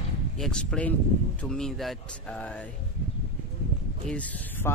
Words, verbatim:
he explained to me that uh, his father